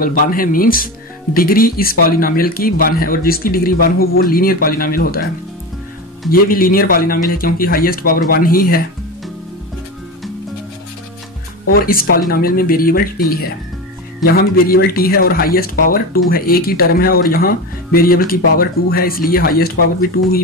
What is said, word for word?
One है means degree इस polynomial की वन है, और जिसकी डिग्री वन हो वो लीनियर पॉलिनोमियल होता है। ये भी लीनियर पॉलिनोमियल है क्योंकि हाईएस्ट पावर वन ही है, और इस पॉलिनोमियल में वेरिएबल टी है। यहाँ भी वेरिएबल टी है और हाईएस्ट पावर टू है, एक ही टर्म है और यहाँ वेरिएबल की पावर टू है, इसलिए हाईएस्ट पावर भी टू ही